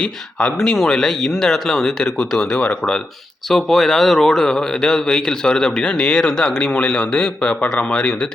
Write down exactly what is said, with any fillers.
அக்னி மூலையில் இந்த இடத்துல வந்து தெருக்கூத்து வந்து வரக்கூடாது. ஸோ இப்போது ஏதாவது ரோடு ஏதாவது வெஹிக்கிள்ஸ் வருது அப்படின்னா நேர் வந்து அக்னி மூலையில் வந்து இப்போ படுற மாதிரி வந்து